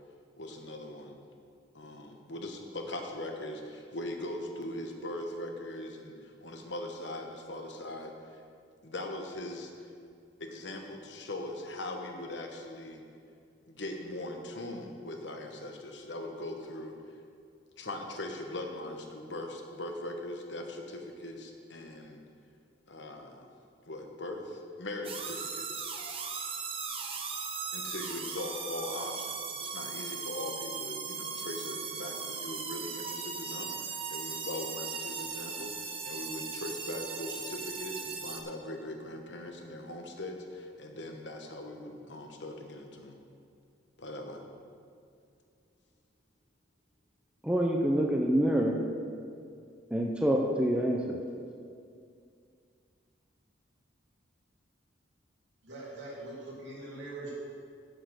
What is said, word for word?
what's another one? Um, well, this is Akasha Records, where he goes through his birth records and on his mother's side and his father's side. That was his example to show us how we would actually get more in tune with our ancestors. That would go through trying to trace your bloodlines through birth, birth records, death certificates, and uh, what, birth, marriage certificates, until you exhaust all options. It's not easy for all people to, you know, trace everything back. If you were really interested to know, then we would follow Master T's example, and we would trace back those certificates and find our great-great-grandparents and their homesteads, and then that's how we would um, start to get into them. By that way. Or you can look in the mirror and talk to your ancestors. That, that look in the mirror